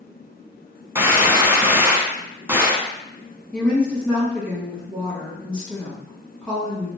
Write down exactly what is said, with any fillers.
He rinsed his mouth again with water and stood up, calling me